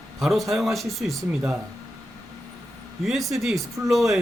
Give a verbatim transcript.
바로 사용하실 수 있습니다. 유에스디 익스플로러에